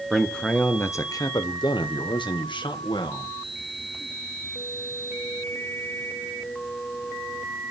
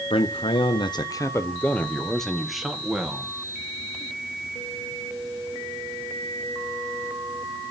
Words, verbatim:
Friend Crayon, that's a capital gun of yours, and you shot well.